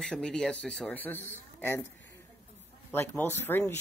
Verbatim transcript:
social media as resources, and like most fringe